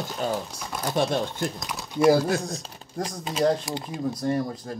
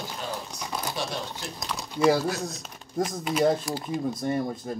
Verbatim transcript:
Oh, I thought that was chicken. Yeah, this is this is the actual Cuban sandwich that